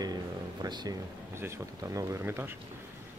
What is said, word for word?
В России здесь вот это новый Эрмитаж.